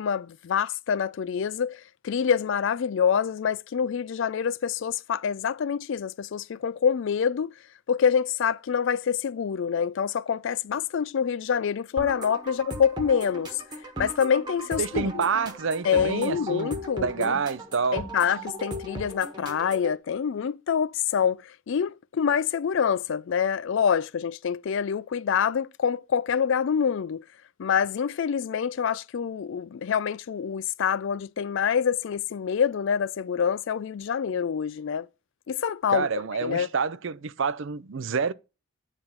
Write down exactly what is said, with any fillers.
uma vasta natureza, trilhas maravilhosas, mas que no Rio de Janeiro as pessoas, é exatamente isso, as pessoas ficam com medo, porque a gente sabe que não vai ser seguro, né? Então isso acontece bastante no Rio de Janeiro, em Florianópolis já um pouco menos, mas também tem seus... Vocês têm parques aí tem, também, assim, muito, legais e tal? Tem parques, tem trilhas na praia, tem muita opção, e com mais segurança, né? Lógico, a gente tem que ter ali o cuidado como qualquer lugar do mundo, mas infelizmente eu acho que o, o, realmente o, o estado onde tem mais assim esse medo, né, da segurança é o Rio de Janeiro hoje, né? E São Paulo. Cara, também, é um, é um né? estado que eu de fato zero